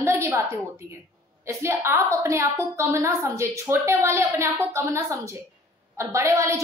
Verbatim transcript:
अंदर की बातें होती हैं। इसलिए आप अपने आप को कम ना समझे, छोटे वाले अपने आप को कम ना समझे और बड़े वाले